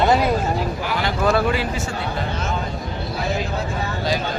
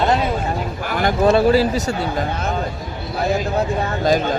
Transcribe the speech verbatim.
మన గోల కూడా వినిపిస్తుంది లైవ్ లో.